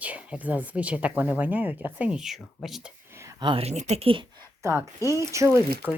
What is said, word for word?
Як зазвичай так вони воняють, а це нічого. Бачите, гарні такі. Так, і чоловікові.